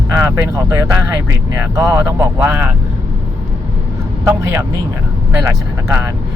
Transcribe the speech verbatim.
อ่าเป็นของ Toyota Hybrid เนี่ยก็ต้องบอกว่าต้องพยายามนิ่งอ่ะในหลายสถานการณ์